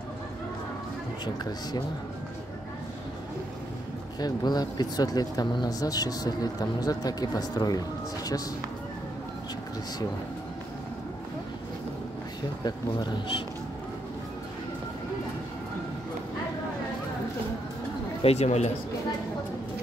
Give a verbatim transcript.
Очень красиво. Как было пятьсот лет тому назад, шестьсот лет тому назад, так и построили. Сейчас очень красиво. Все как было раньше. Пойдем, Оля.